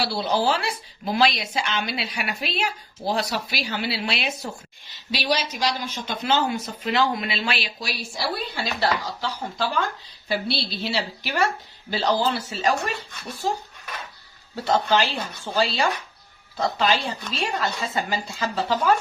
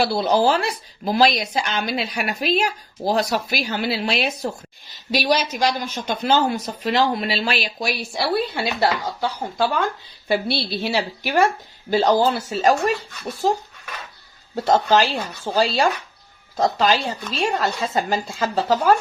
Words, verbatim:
والقوانص بميه ساقعه من الحنفيه وهصفيها من الميه السخنه. دلوقتي بعد ما شطفناهم وصفيناهم من الميه كويس قوي هنبدا نقطعهم طبعا. فبنيجي هنا بالكبد بالقوانص الاول. بصوا بتقطعيها صغير بتقطعيها كبير على حسب ما انت حابه طبعا.